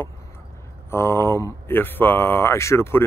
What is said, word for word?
Um, if uh, I should have put in